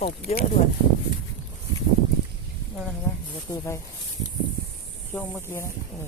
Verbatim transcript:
ตบเยอะด้วยนั่นนะเห็นไหมจะตีไปช่วงเมื่อกี้นะ